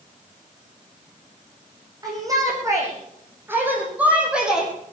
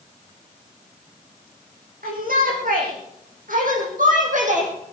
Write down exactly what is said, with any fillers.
I'm not afraid. I was born for this.